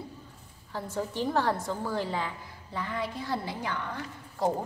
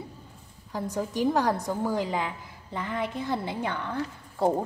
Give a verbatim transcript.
Hình số chín và hình số mười là là hai cái hình nó nhỏ cũ